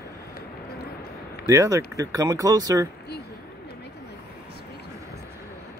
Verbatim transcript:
Yeah, they're, they're coming closer.